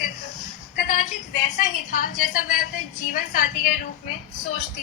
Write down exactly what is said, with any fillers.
कदाचित वैसा ही था जैसा मैं अपने जीवन साथी के रूप में सोचती